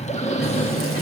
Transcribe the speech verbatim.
(no speech)